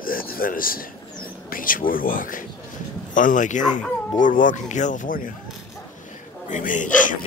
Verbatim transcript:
The Venice Beach Boardwalk, unlike any boardwalk in California, remains unique.